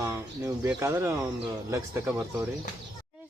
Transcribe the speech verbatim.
ನೀವು ಬೇಕಾದ್ರೆ ಒಂದು ಲಕ್ಷ ತನಕ ಬರ್ತಾವ್ರಿ.